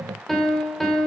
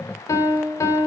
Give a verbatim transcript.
(no speech)